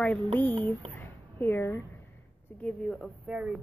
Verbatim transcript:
I leave here to give you a very